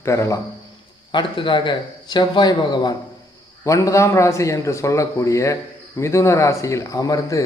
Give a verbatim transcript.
பெறலாம். அடுத்ததாக செவ்வாய் பகவான் ஒன்பதாம் ராசி என்று சொல்லக்கூடிய மிதுன ராசியில் அமர்ந்து